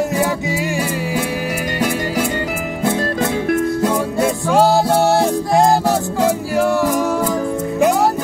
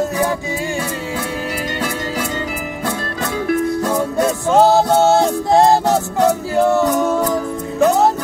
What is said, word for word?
Donde solo estemos con Dios.